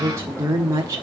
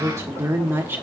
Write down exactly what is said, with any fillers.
very much